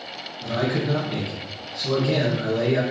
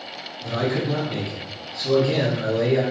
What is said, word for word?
but I could not be. So again, I lay